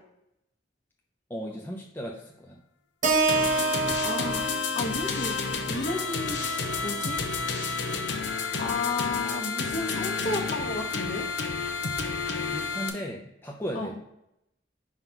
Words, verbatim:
어 이제 삼십 대가 됐을 거야. 아, 아 무슨 이름이 뭐지? 아 무슨 상처였던 것 같은데? 비슷한데 바꿔야 돼. 어.